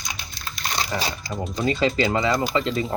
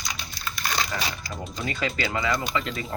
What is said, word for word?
อ่าครับผมตัวนี้เคยเปลี่ยนมาแล้วมันก็จะดึง